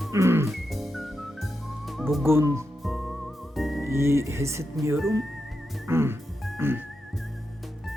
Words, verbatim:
Bugün iyi hissetmiyorum.